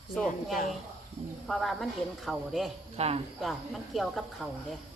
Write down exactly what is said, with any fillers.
โศกใหญ่เพราะว่ามันเห็นเข่าเด้ค่ะจ้ะมันเกี่ยวกับเข่าเด้